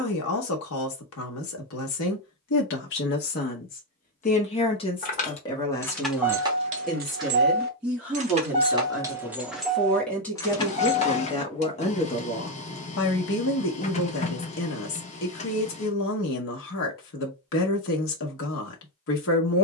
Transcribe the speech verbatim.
He also calls the promise of blessing the adoption of sons, the inheritance of everlasting life. Instead, he humbled himself under the law, for and together with them that were under the law. By revealing the evil that is in us, it creates a longing in the heart for the better things of God. Refer more